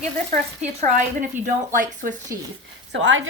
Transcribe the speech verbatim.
Give this recipe a try even if you don't like Swiss cheese. So I just